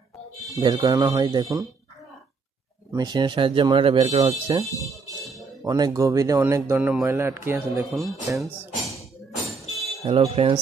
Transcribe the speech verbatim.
বের করানো হয়। দেখুন মেশিনের সাহায্যে ময়লাটা বের করা হচ্ছে। অনেক গভীরে অনেক ধরনের ময়লা আটকে আছে। দেখুন ফ্রেন্ডস, হ্যালো ফ্রেন্ডস।